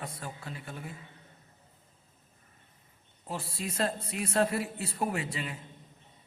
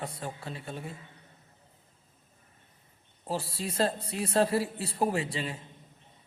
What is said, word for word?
असौका निकल गई, और सीसा सीसा फिर इसको भेजेंगे